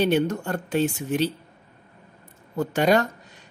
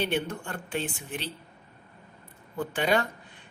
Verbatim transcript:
ಏನೆಂದು ಅರ್ಥೈಸುವಿರಿ? ಉತ್ತರ: